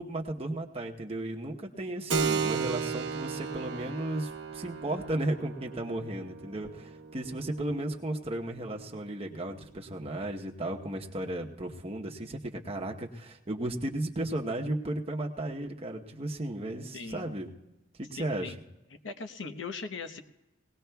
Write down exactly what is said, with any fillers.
matador matar, entendeu? E nunca tem, assim, uma relação que você pelo menos se importa, né, com quem tá morrendo, entendeu? Porque se você pelo menos constrói uma relação ali legal entre os personagens e tal, com uma história profunda, assim, você fica, caraca, eu gostei desse personagem e o Pânico vai matar ele, cara. Tipo assim, mas, Sim, sabe? O que que você sim, acha? sim. É que assim, eu cheguei a assistir.